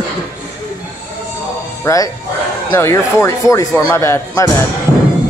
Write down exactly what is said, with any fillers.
Right? No, you're forty, forty-four. My bad. My bad.